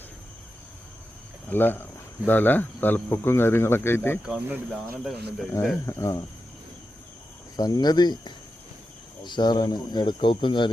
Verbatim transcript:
അല്ല ഇതാല്ലേ തലപ്പൊക്കും കാര്യങ്ങളൊക്കെ ആയിട്ട് ആ സംഗതി ഉഷാറാണ്. ഇടക്കൗത്തും കാര്യം